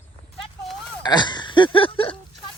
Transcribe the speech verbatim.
คัด